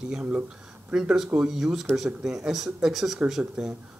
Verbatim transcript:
हम लोग प्रिंटर्स को यूज़ कर सकते हैं, एक्सेस कर सकते हैं।